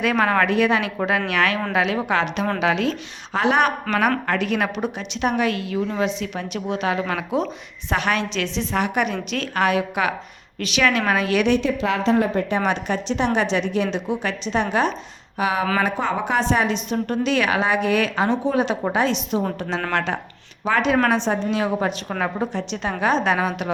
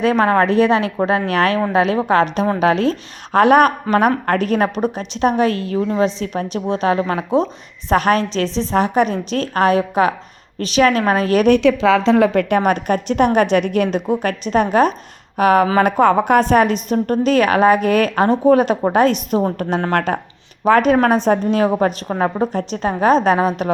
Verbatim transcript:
సరే మనం అడిగేదానికి కూడా న్యాయం ఉండాలి, ఒక అర్థం ఉండాలి. అలా మనం అడిగినప్పుడు ఖచ్చితంగా ఈ యూనివర్స్, ఈ పంచభూతాలు మనకు సహాయం చేసి సహకరించి ఆ యొక్క విషయాన్ని మనం ఏదైతే ప్రార్థనలో పెట్టామో అది ఖచ్చితంగా జరిగేందుకు ఖచ్చితంగా మనకు అవకాశాలు ఇస్తుంటుంది. అలాగే అనుకూలత కూడా ఇస్తూ ఉంటుందన్నమాట. వాటిని మనం సద్వినియోగపరుచుకున్నప్పుడు ఖచ్చితంగా ధనవంతులు